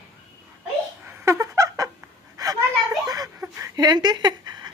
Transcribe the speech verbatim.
ఏంటి